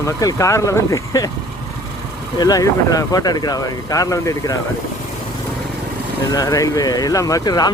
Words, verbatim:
மக்கள் காரில் வந்து எல்லாம் இது பண்ணுறாங்க, ஃபோட்டோ எடுக்கிறாங்க, காரில் வந்து எடுக்கிறாங்க எல்லாம் ரயில்வே எல்லாம் மக்கள் ராம்